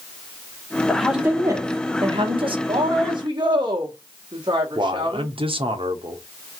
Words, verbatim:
How did they live? They haven't just, oh, as we go, the driver Wild shouted. And dishonorable.